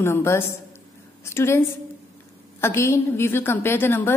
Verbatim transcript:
numbers. Students, again we will compare the numbers.